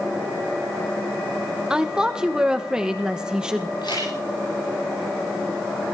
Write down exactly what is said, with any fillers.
I thought you were afraid lest he should